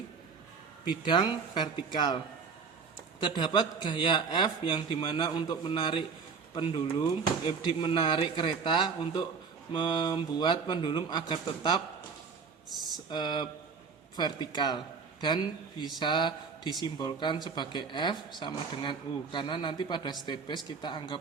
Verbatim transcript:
bidang vertikal. Terdapat gaya F yang dimana untuk menarik pendulum, eh, menarik kereta untuk membuat pendulum agar tetap eh, vertikal, dan bisa disimbolkan sebagai F sama dengan U, karena nanti pada state base kita anggap